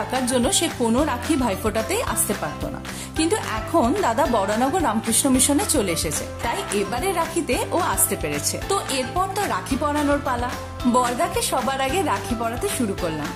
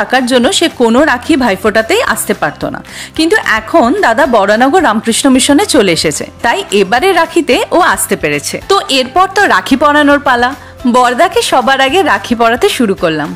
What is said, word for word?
টাকার জন্য সে কোনো রাখি ভাইফোঁটাতেই আসতে পারতো না, কিন্তু এখন দাদা বরানগর রামকৃষ্ণ মিশনে চলে এসেছে, তাই এবারে রাখিতে ও আসতে পেরেছে। তো এরপর তো রাখি পরানোর পালা। বরদাকে সবার আগে রাখি পরাতে শুরু করলাম।